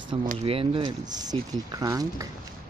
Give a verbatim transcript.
Estamos viendo el City Crank.